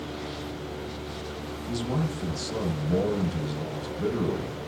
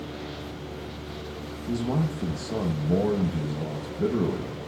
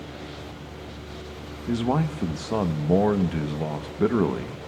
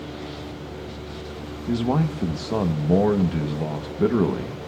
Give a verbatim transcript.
His wife and son mourned his loss bitterly.